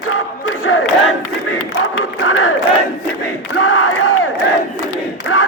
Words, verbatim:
চব্বিশে এনসিপি অভ্যুত্থানে এনসিপি লড়াইয়ে এনসিপি